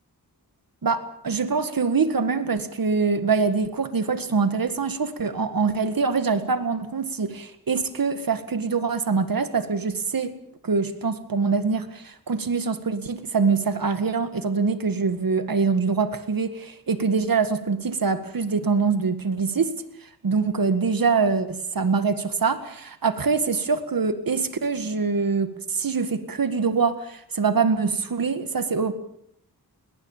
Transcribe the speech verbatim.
Bah, je pense que oui quand même parce que bah il y a des cours des fois qui sont intéressants et je trouve que en, en réalité en fait j'arrive pas à me rendre compte si est-ce que faire que du droit ça m'intéresse parce que je sais que je pense pour mon avenir continuer sciences politiques ça ne me sert à rien étant donné que je veux aller dans du droit privé et que déjà la science politique ça a plus des tendances de publiciste donc euh, déjà euh, ça m'arrête sur ça. Après c'est sûr que est-ce que je si je fais que du droit ça va pas me saouler ça c'est